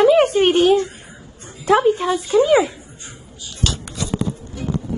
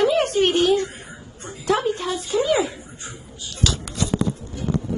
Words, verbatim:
Come here, sweetie. Toby Toes, come here.